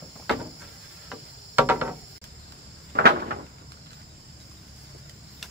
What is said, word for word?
(no speech)